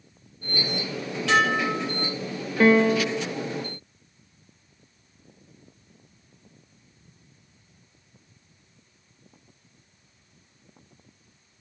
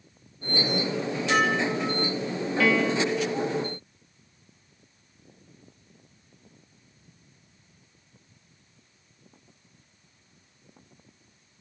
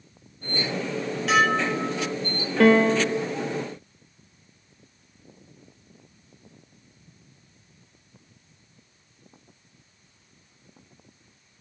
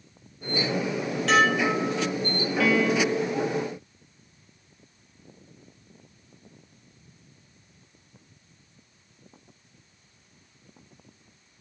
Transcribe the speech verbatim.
(no speech)